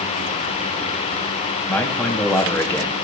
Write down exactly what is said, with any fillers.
Might find the ladder again.